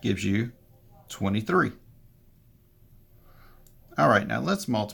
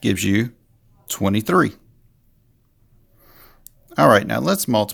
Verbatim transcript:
gives you twenty-three. All right, now let's multiply